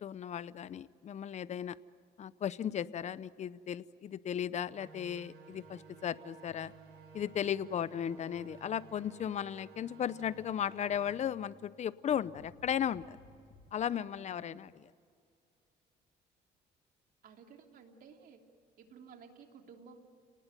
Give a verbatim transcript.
చుట్టూ ఉన్నవాళ్ళు గాని, మిమ్మల్ని ఏదైనా ఆహ్, క్వెషన్ చేసారా? నీకిది తెలుసు ఇది తెలీదా? లేతే ఇది ఫస్ట్ సారి చూసారా? ఇది తెలియకపోవటం ఏంటనేది. అలా కొంచెం మనల్ని కించపరిచినట్టుగా మాట్లాడేవాళ్ళు మన చుట్టూ ఎప్పుడూ ఉంటారు. ఎక్కడైనా ఉంటారు. అలా మిమ్మల్ని ఎవరైనా అడిగారా? అడగడం అంటే, ఇప్పుడు మనకి కుటుంబం